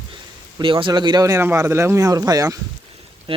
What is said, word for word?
இப்படி ஹாஸ்டலுக்கு இரவு நேரம் பாரதில் ஒரு பயம்.